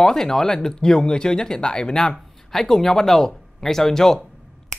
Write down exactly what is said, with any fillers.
có thể nói là được nhiều người chơi nhất hiện tại ở Việt Nam. Hãy cùng nhau bắt đầu ngay sau intro.